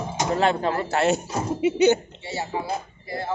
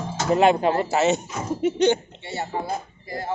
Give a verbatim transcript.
เป็นไรไปขับรถไถแกอยากขับแล้ว